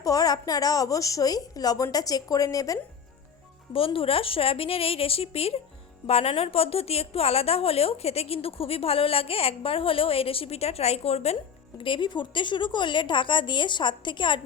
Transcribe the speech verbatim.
তারপর আপনারা অবশ্যই লবণটা চেক করে নেবেন। বন্ধুরা, সয়াবিনের এই রেসিপির বানানোর পদ্ধতি একটু আলাদা হলেও খেতে কিন্তু খুবই ভালো লাগে। একবার হলেও এই রেসিপিটা ট্রাই করবেন। গ্রেভি ফুটতে শুরু করলে ঢাকা দিয়ে সাত থেকে আট